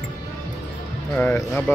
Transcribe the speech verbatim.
All right, how about